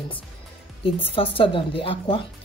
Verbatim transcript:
It's faster than the Aqua.